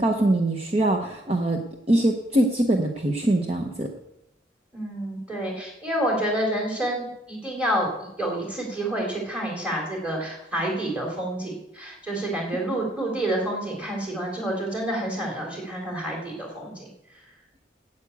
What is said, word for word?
告诉你你需要呃一些最基本的培训这样子。嗯，对，因为我觉得人生一定要有一次机会去看一下这个海底的风景，就是感觉陆陆地的风景看习惯之后，就真的很想要去看看海底的风景。